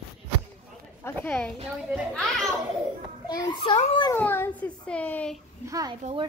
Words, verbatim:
Okay. No, we didn't. Ow! And someone wants to say hi, but we're